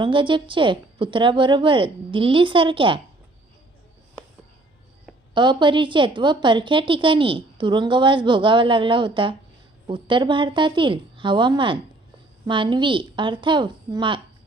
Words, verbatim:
औरंगजेबचे पुत्राबरोबर दिल्लीसारख्या अपरिचित व परक्या ठिकाणी तुरुंगवास भोगावा लागला होता. उत्तर भारतातील हवामान मानवी अर्थात मा